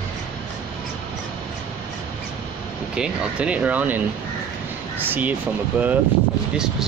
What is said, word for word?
Okay, I'll turn it around and see it from above from this perspective.